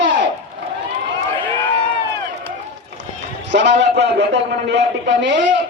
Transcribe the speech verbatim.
समाजाचा घटक म्हणून या ठिकाणी